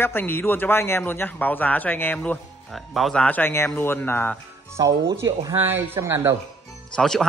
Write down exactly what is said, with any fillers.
phép thanh lý luôn cho bác anh em luôn nhá. Báo giá cho anh em luôn. Đấy, báo giá cho anh em luôn là sáu triệu hai trăm ngàn đồng. sáu triệu